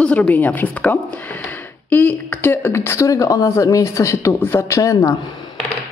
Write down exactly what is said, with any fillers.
do zrobienia wszystko i gdzie, z którego ona miejsca się tu zaczyna.